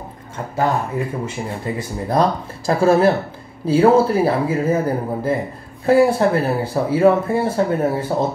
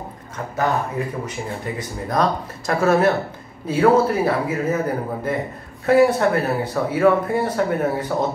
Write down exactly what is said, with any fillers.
같다 이렇게 보시면 되겠습니다. 자, 그러면 이런 것들이 이제 암기를 해야 되는 건데, 평행사변형에서 이러한 평행사변형에서